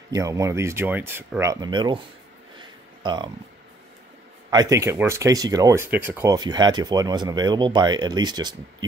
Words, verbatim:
you know, one of these joints are out in the middle. Um, I think at worst case, you could always fix a coil if you had to, if one wasn't available, by at least just, you